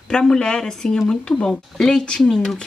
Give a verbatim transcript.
Pra mulher, assim, é muito bom. Leite Ninho,